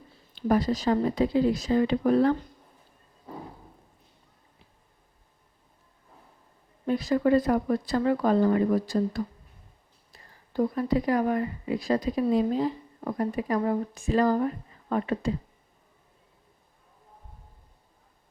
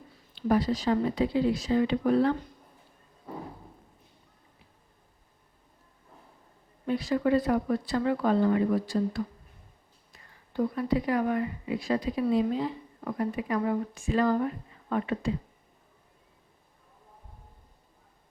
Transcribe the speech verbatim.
বাসার সামনে থেকে রিক্সায় উঠে পড়লাম। রিক্সা করে যাব হচ্ছে আমরা গল্লামারি পর্যন্ত। তো ওখান থেকে আবার রিক্সা থেকে নেমে ওখান থেকে আমরা উঠছিলাম আবার অটোতে।